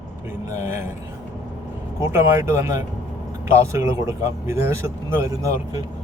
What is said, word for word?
പിന്നെ കൂട്ടമായിട്ട് തന്നെ ക്ലാസ്സുകൾ കൊടുക്കാം. വിദേശത്തു നിന്ന് വരുന്നവർക്ക്